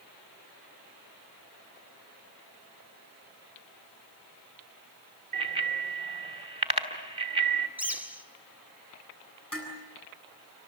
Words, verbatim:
(no speech)